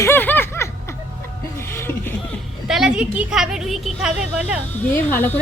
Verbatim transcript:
তাহলে আজকে কি খাবে রুহি, কি খাবে বলো? দিয়ে ভালো করে